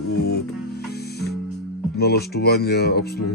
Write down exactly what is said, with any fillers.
у налаштування обслуговування